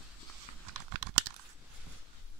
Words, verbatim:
(no speech)